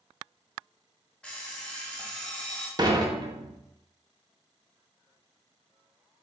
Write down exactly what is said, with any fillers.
(no speech)